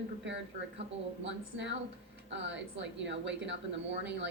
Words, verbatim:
Been prepared for a couple months now. Uh, it's like, you know, waking up in the morning, like